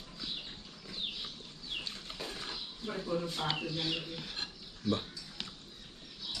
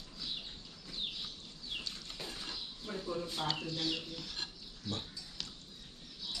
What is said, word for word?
Ba.